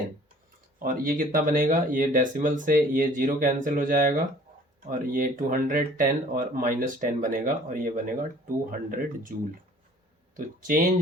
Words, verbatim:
और ये कितना बनेगा, ये डेसिमल से ये जीरो कैंसिल हो जाएगा और ये टू हंड्रेड टेन और माइनस टेन बनेगा और ये बनेगा टू हंड्रेड जूल। तो चेंज